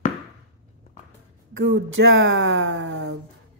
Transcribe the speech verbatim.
Good job.